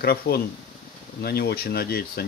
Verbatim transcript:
Микрофон, на него очень надеяться